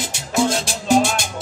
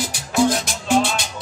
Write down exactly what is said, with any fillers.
todo el mundo abajo.